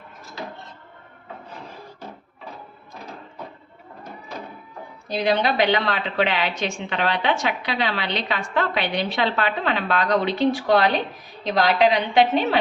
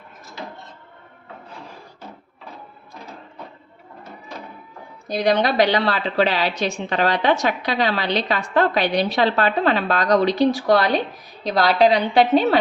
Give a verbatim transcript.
ఈ విధంగా బెల్లం వాటర్ కూడా యాడ్ చేసిన తర్వాత చక్కగా మళ్ళీ కాస్త ఒక ఐదు నిమిషాల పాటు మనం బాగా ఉడికించుకోవాలి. ఈ వాటర్ అంతటిని